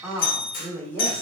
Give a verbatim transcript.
Ah, really, yes.